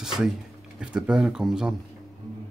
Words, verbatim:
to see if the burner comes on.